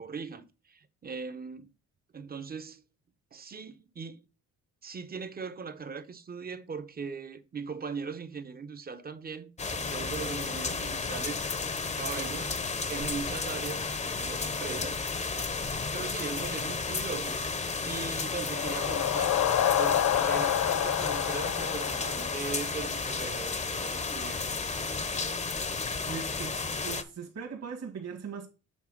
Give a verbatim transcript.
corrijan. Eh, entonces, sí, y sí tiene que ver con la carrera que estudié porque mi compañero es ingeniero industrial también. Nosotros los ingenieros industriales trabajamos en muchas áreas de las empresas, pero sí es muy curioso y pues, yo quería contar pues, para conocer la conversación de, de las carreras que estudié. Se espera que pueda desempeñarse más